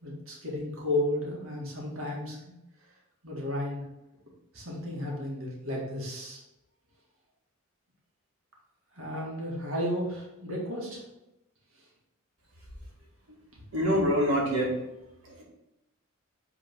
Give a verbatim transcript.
It's getting cold and sometimes good rain. Something happening th- like this. And had you breakfast? No, bro, not yet.